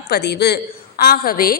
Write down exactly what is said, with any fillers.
பதிவு. ஆகவே